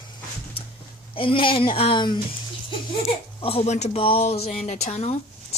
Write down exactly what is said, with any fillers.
And then um, a whole bunch of balls and a tunnel.